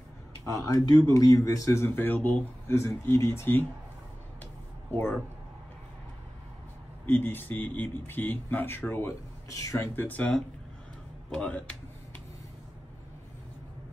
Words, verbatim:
Uh, I do believe this is available as an E D T or E D C, E D P, not sure what strength it's at, but